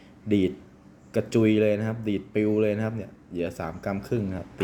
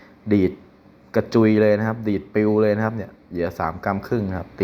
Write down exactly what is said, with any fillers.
ดีดกระจุยเลยนะครับดีดปิวเลยนะครับเนี่ยเหยื่อสามกรัมครึ่งครับ